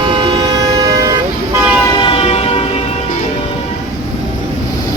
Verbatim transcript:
(no speech)